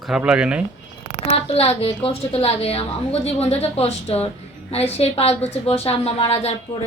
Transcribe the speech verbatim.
খারাপ লাগে নাই? খারাপ তো লাগে, কষ্ট তো লাগে, আমাকে জীবনটা তো কষ্ট। মানে সেই পাঁচ বছর বয়সে আম্মা মারা যাওয়ার পরে